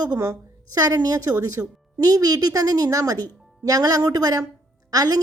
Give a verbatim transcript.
പോകുമോ? ശരണ്യ ചോദിച്ചു. നീ വീട്ടിൽ തന്നെ നിന്നാ മതി, ഞങ്ങൾ അങ്ങോട്ട് വരാം. അല്ലെങ്കിൽ